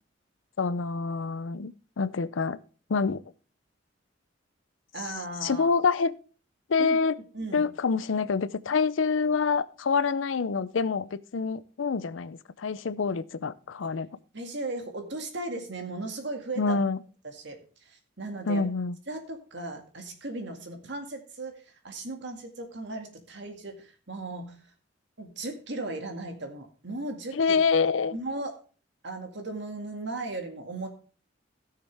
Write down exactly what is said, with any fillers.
その、なんていうか、まあ、あ脂肪が減ってるかもしれないけど、別に体重は変わらないのでも別にいいんじゃないですか。体脂肪率が変われば。体重落としたいですね。ものすごい増えたの、私。なので、うんうん、膝とか足首のその関節、足の関節を考えると体重、もうじゅっキロはいらないと思う。もうじゅっキロ。もう、あの子供の産む前よりも重